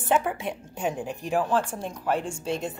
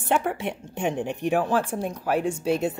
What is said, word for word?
separate pendant if you don't want something quite as big as